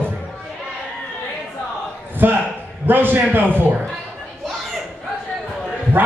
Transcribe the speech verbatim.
Fuck. Rochambeau for it.